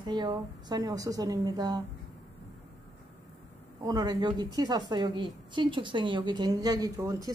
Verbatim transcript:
안녕하세요, 선이옥수선입니다. 오늘은 여기 티 샀어. 여기 신축성이 여기 굉장히 좋은 티